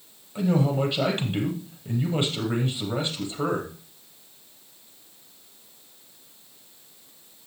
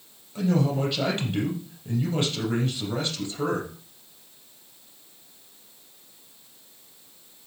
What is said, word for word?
I know how much I can do, and you must arrange the rest with her.